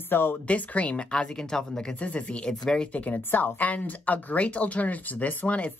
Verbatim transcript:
So this cream, as you can tell from the consistency, it's very thick in itself. And a great alternative to this one is